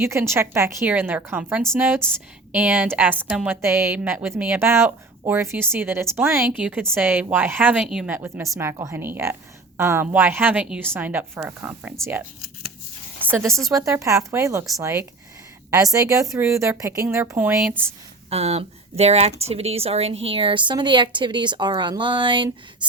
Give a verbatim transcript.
You can check back here in their conference notes and ask them what they met with me about. Or if you see that it's blank, you could say, why haven't you met with Miss McElhenney yet? Um, why haven't you signed up for a conference yet? So this is what their pathway looks like. As they go through, they're picking their points. Um, their activities are in here. Some of the activities are online.